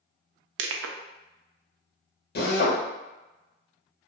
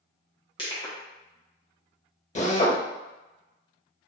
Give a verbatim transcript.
(no speech)